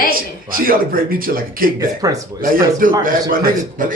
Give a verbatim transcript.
She, she ought to bring me to like a kickback. It's principle. It's like, yo, dude, man, my nigga.